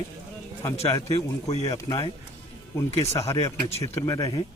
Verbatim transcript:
हम चाहते उनको ये अपनाएं, उनके सहारे अपने क्षेत्र में रहें।